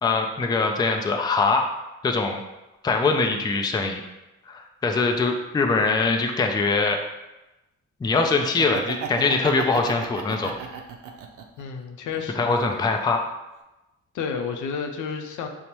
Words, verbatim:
呃那个这样子哈这种反问的一句声音，但是就日本人就感觉你要生气了，就感觉你特别不好相处的那种。嗯，确实，他会很害怕。对，我觉得就是像